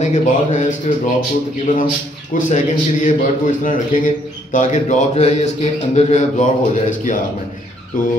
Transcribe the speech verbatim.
के बाद जो है इसके ड्रॉप को तकरीबन हम कुछ सेकंड के लिए बर्ड को इस तरह रखेंगे ताकि ड्रॉप जो है ये इसके अंदर जो है अब्जॉर्ब हो जाए इसकी आग में। तो